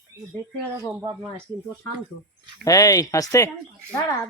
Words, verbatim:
দেখতে এরকম বদমাশ কিন্তু শান্ত। এই আস্তে দাঁড়া